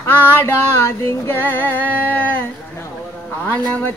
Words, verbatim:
ஆடாதீங்க ஆணவ